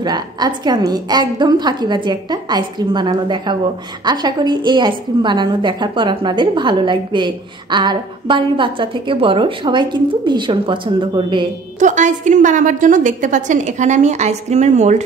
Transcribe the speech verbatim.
আজকে আমি একদম ফাঁকিবাজি একটা আইসক্রিম বানানো দেখাবো। আশা করি এই আইসক্রিম বানানো দেখার পর আপনাদের ভালো লাগবে, আর বাড়ির বাচ্চা থেকে বড় সবাই কিন্তু ভীষণ পছন্দ করবে। তো আইসক্রিম বানাবার জন্য দেখতে পাচ্ছেন এখানে আমি আইসক্রিমের মোল্ড